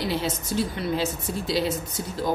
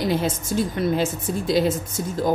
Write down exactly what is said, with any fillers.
inay haysato saliid xun ma haysato saliid ay haysato saliid